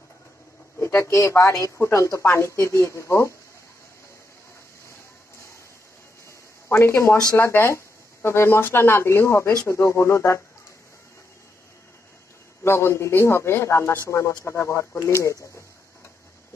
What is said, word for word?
এটাকে এবার এই ফুটন্ত পানিতে দিয়ে দিব। অনেকে মশলা দেয়, তবে মশলা না দিলেও হবে, শুধু হলুদ আর লবণ দিলেই হবে, রান্নার সময় মশলা ব্যবহার করলেই হয়ে যাবে।